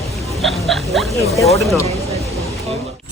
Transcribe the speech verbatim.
ഓടുന്നു.